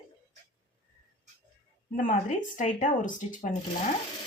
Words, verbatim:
இந்த மாதிரி ஸ்ட்ரைட்டாக ஒரு ஸ்டிச் பண்ணிக்கலாம்.